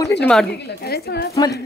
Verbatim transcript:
मार दूं।